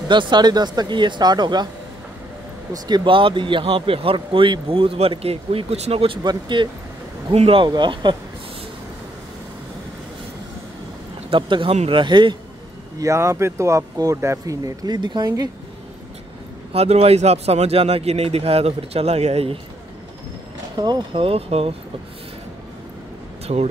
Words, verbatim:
दस साढ़े दस तक ये स्टार्ट होगा। उसके बाद यहाँ पे हर कोई भूत बन के, कोई कुछ ना कुछ बन के घूम रहा होगा। तब तक हम रहे यहाँ पे तो आपको डेफिनेटली दिखाएंगे, अदरवाइज आप समझ जाना कि नहीं दिखाया तो फिर चला गया ये। हो हो हो थोड़ा